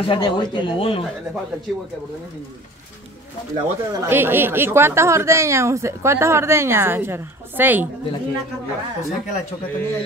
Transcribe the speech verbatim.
De último uno. Le falta el chivo que ordene y la otra de la. ¿Y, y, y cuántas ordeñan usted? ¿Cuántas ordeñan, Charo? Seis. De la que, o sea que la choca tenía.